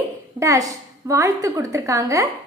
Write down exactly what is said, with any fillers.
Dash வாழ்த்து கொடுத்திருக்காங்க.